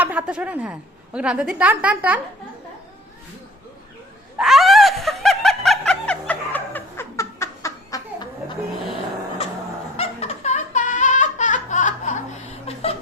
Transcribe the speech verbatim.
আপনি হাতটা সরেন, হ্যাঁ ওকে টানতে দিন, টান টান টান।